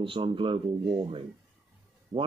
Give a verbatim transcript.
on global warming.